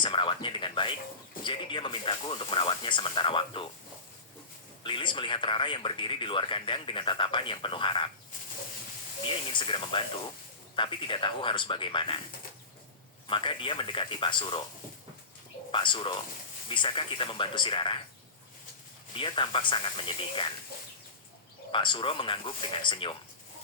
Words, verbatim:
bisa merawatnya dengan baik, jadi dia memintaku untuk merawatnya sementara waktu. Lilis melihat Rara yang berdiri di luar kandang dengan tatapan yang penuh harap. Dia ingin segera membantu, tapi tidak tahu harus bagaimana. Maka dia mendekati Pak Suro. Pak Suro, bisakah kita membantu si Rara? Dia tampak sangat menyedihkan. Pak Suro mengangguk dengan senyum.